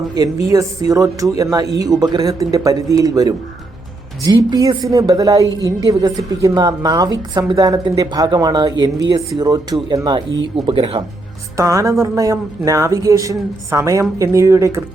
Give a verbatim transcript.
N V S zero to എന്ന ഈ ഉപഗ്രഹത്തിന്റെ പരിധിയിൽ വരും. ജി പി എസിന് ബദലായി ഇന്ത്യ വികസിപ്പിക്കുന്ന നാവിക് സംവിധാനത്തിന്റെ ഭാഗമാണ് N V S zero to എന്ന ഈ ഉപഗ്രഹം. സ്ഥാനനിർണയം, നാവിഗേഷൻ, സമയം എന്നിവയുടെ